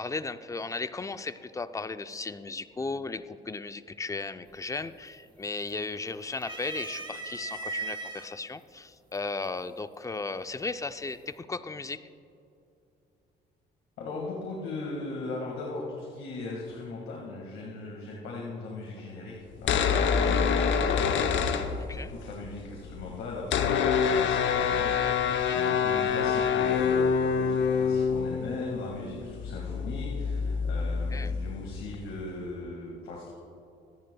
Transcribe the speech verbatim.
Parler d'un peu, on allait commencer plutôt à parler de styles musicaux, les groupes de musique que tu aimes et que j'aime, mais il y a eu, j'ai reçu un appel et je suis parti sans continuer la conversation. Euh, donc euh, c'est vrai ça, c'est, t'écoutes quoi comme musique? Alors, beaucoup de. Alors, d'abord, tout ce qui est instrumental, je ne- j'aime pas les- la musique générique. Par contre, Ok. j'écoute la musique instrumentale. Après, les classiques, euh, la musique classique en elle-même, la musique sous symphonie. Euh, Ok. J'aime aussi le. Enfin,